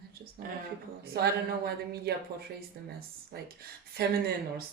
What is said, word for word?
I just know uh, people. So I don't know why the media portrays them as like feminine or